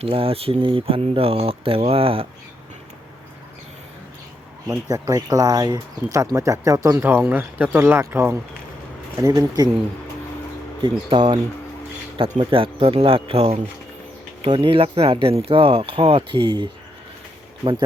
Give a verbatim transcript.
ราชินีพันดอกแต่ว่ามันจะไกลๆผมตัดมาจากเจ้าต้นทองนะเจ้าต้นรากทองอันนี้เป็นกิ่งกิ่งตอนตัดมาจากต้นรากทองตัวนี้ลักษณะเด่นก็ข้อถี่มันจะ